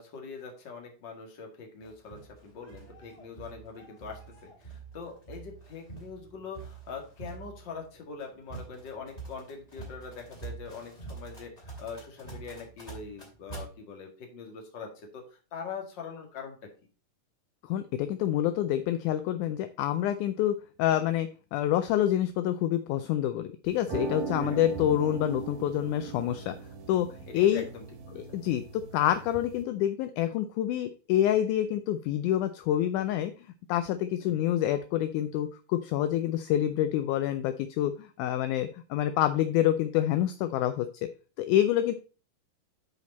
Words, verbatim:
ছড়িয়ে যাচ্ছে, অনেক মানুষ ফেক নিউজ ছড়াচ্ছে, আপনি বললেন তো ফেক নিউজ অনেকভাবেই কিন্তু আসতেছে। তো এই যে ফেক নিউজগুলো কেন ছড়াচ্ছে বলে আপনি মনে করেন? যে অনেক কন্টেন্ট ক্রিয়েটররা দেখা যায় যে অনেক সময় যে সোশ্যাল মিডিয়ায় নাকি ওই কি বলে ফেক নিউজগুলো ছড়াচ্ছে। তো তারা ছড়ানোর কারণটা কি? এখন এটা কিন্তু মূলত দেখবেন খেয়াল করবেন যে আমরা কিন্তু আ মানে আ রসালো জিনিসপত্র খুবই পছন্দ করি। ঠিক আছে? এটা হচ্ছে হ্যাঁ, আমাদের তরুণ বা নতুন প্রজন্মের সমস্যা। তো এটা এই কিন্তু একদম ঠিক এ বলেছেন। জি, তো তার কারণে কিন্তু দেখবেন এখন খুবই এআই দিয়ে কিন্তু ভিডিও বা ছবি বানায়, তার সাথে কিছু নিউজ এড করে কিন্তু খুব সহজেই কিন্তু সেলিব্রিটি বলেন বা কিছু আ মানে মানে পাবলিকদেরও কিন্তু হেনস্থা করা হচ্ছে। তো এগুলো কি